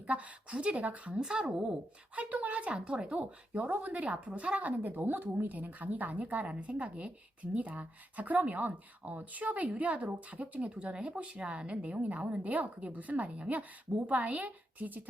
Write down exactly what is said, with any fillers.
그러니까 굳이 내가 강사로 활동을 하지 않더라도 여러분들이 앞으로 살아가는데 너무 도움이 되는 강의가 아닐까라는 생각이 듭니다. 자, 그러면 어, 취업에 유리하도록 자격증에 도전을 해보시라는 내용이 나오는데요. 그게 무슨 말이냐면 모바일 디지털